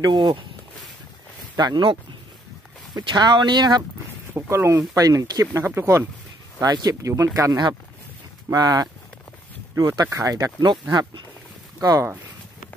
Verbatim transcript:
ดูจากนกเมื่อเช้านี้นะครับผมก็ลงไปหนึ่งคลิปนะครับทุกคนหลายคลิปอยู่เหมือนกันนะครับมาดูตะข่ายดักนกนะครับก็